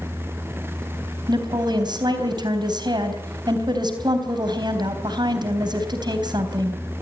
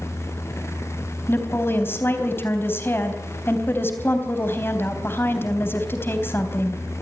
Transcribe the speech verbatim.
Napoleon slightly turned his head and put his plump little hand out behind him as if to take something.